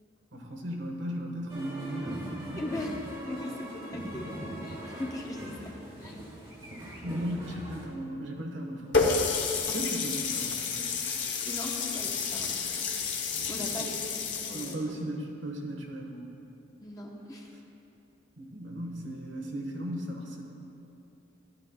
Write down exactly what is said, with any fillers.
En français, je l'aurais pas, je l'aurais peut-être remis. Euh... Eh ben, mais c'est pour ça que je dis ça. Non, j'ai pas le talent de français. Non, c'est pas le talent. On n'a pas les Pas aussi, natu pas aussi naturel. Non. Bah non, c'est assez excellent de savoir ça.